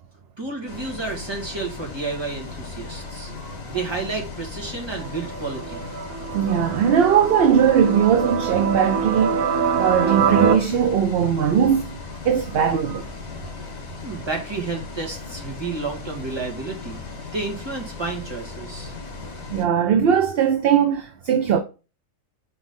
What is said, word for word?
Tool reviews are essential for D I Y enthusiasts. They highlight precision and build quality. Yeah, and I also enjoy reviewers who check battery uh, degradation over months. It's valuable. Battery health tests reveal long term reliability. They influence buying choices. Yeah, reviewers testing secure.